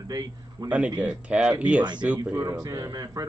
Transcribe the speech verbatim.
That nigga Cap, he a superhero, man.